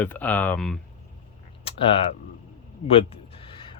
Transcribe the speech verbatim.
with um, uh, with